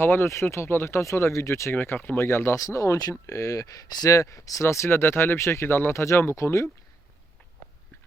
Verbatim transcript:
Tavan ölçüsünü topladıktan sonra video çekmek aklıma geldi aslında. Onun için e, size sırasıyla detaylı bir şekilde anlatacağım bu konuyu.